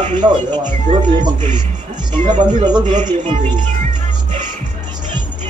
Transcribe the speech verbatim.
ठंडा हो जाएगा, तुरंत ये पंखे पंखा बंद भी कर दो, तुरंत ये पंखे